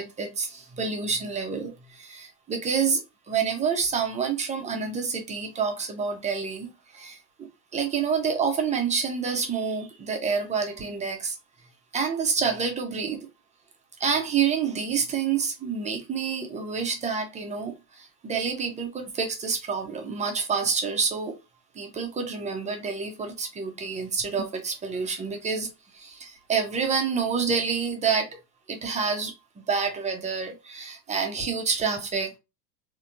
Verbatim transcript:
its pollution level. Because whenever someone from another city talks about Delhi, like you know, they often mention the smoke, the air quality index, and the struggle to breathe. And hearing these things make me wish that, you know, Delhi people could fix this problem much faster so people could remember Delhi for its beauty instead of its pollution, because everyone knows Delhi that it has bad weather and huge traffic.